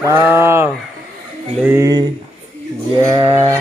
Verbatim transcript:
Con lì yeah